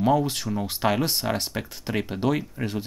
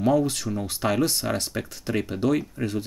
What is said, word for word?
mouse și un nou stylus, are aspect trei pe doi, rezoluție